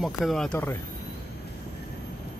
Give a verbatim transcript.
¿Cómo accedo a la torre?